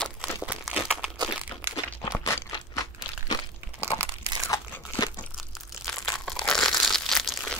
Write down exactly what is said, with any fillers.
(no speech)